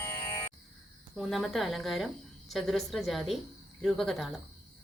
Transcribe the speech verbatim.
മൂന്നാമത്തെ അലങ്കാരം ചതുരസ്ര ജാതി രൂപകതാളം.